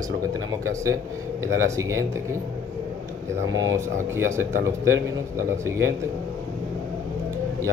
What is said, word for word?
Lo que tenemos que hacer es dar la siguiente aquí, le damos aquí a aceptar los términos, dar la siguiente